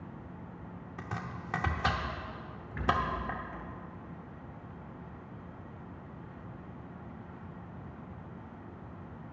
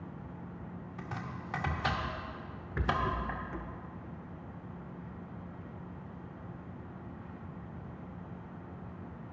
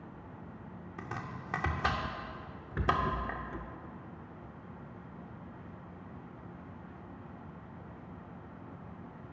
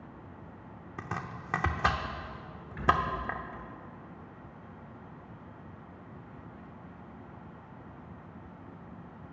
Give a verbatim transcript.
(no speech)